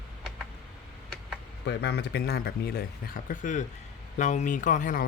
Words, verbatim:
เปิดมามันจะเป็นหน้าแบบนี้เลยนะครับก็คือเรามีก้อนให้เรา